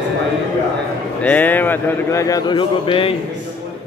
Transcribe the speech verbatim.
É, o adversário do gladiador jogou bem.